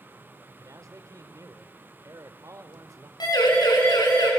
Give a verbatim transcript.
As they came nearer, Eric all at once looked